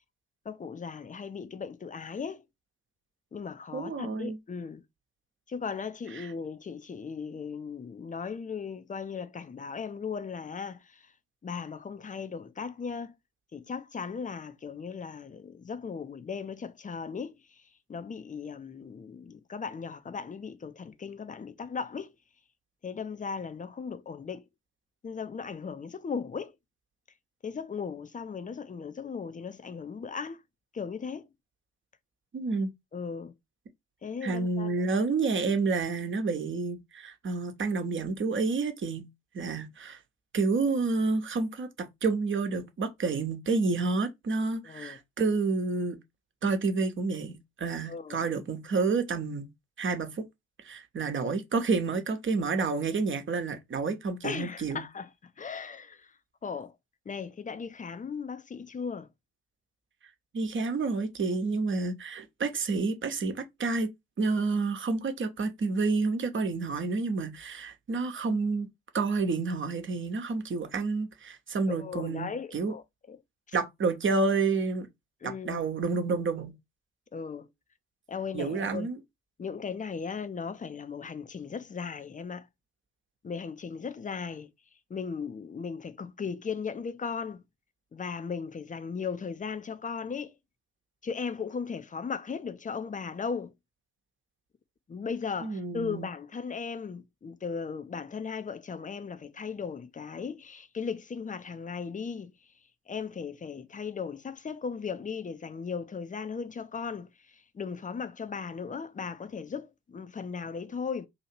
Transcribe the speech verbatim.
Các cụ già lại hay bị cái bệnh tự ái ấy, nhưng mà khó Đúng thật rồi. ấy, ừm. Chứ còn á chị chị chị nói l coi như là cảnh báo em luôn là á, bà mà không thay đổi cách nhá, thì chắc chắn là, kiểu như là, giấc ngủ buổi đêm nó chập chờn ấy, nó bị, ừm các bạn nhỏ các bạn ấy bị, kiểu, thần kinh các bạn bị tác động ấy, thế đâm ra là nó không được ổn định, nên ra nó ảnh hưởng đến giấc ngủ ấy. Thế giấc ngủ xong rồi nó sẽ ảnh hưởng giấc ngủ thì nó sẽ ảnh hưởng đến bữa ăn, kiểu như thế. Ừm. Ừ, thế thì đâm ra Thằng là lớn nhà em là nó bị, ờ, tăng động giảm chú ý á chị, là, kiểu, ơ, không có tập trung vô được bất kỳ một cái gì hết, nó Ừ. cứ coi ti vi cũng vậy, là Ừ. coi được một thứ tầm hai ba phút là đổi, có khi mới có cái mở đầu nghe cái nhạc lên là đổi, hông chịu, hông chịu. Khổ. Này, thế đã đi khám bác sĩ chưa? Đi khám rồi á chị, nhưng mà bác sĩ bác sĩ bắt cai, ờ, không có cho coi ti vi, hổng cho coi điện thoại nữa, nhưng mà nó không coi điện thoại thì nó không chịu ăn, xong rồi Ừ, cùng, đấy, kiểu, khổ thế. đập đồ chơi, đập Ừm. đầu đùng, đùng, đùng, đùng. Ừ. Eo ơi này Dữ em ơi, lắm. những cái này á, nó phải là một hành trình rất dài em ạ. Mình hành trình rất dài, mình mình phải cực kỳ kiên nhẫn với con và mình phải dành nhiều thời gian cho con ấy, chứ em cũng không thể phó mặc hết được cho ông bà đâu. Bây giờ từ Ừm. bản thân em, từ bản thân hai vợ chồng em là phải thay đổi cái cái lịch sinh hoạt hàng ngày đi, em phải phải thay đổi sắp xếp công việc đi để dành nhiều thời gian hơn cho con, đừng phó mặc cho bà nữa, bà có thể giúp, ừm, phần nào đấy thôi.